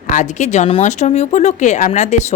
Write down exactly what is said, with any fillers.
আজকে জন্মাষ্টমী উপলক্ষে আপনাদের